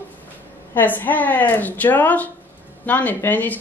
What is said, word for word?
has had George, non-Benny.